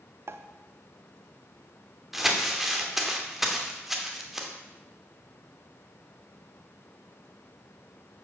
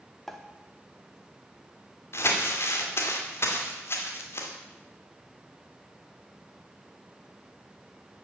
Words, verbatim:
(no speech)